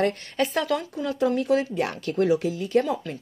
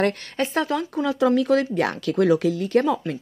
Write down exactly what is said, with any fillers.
È stato anche un altro amico dei bianchi, quello che li chiamò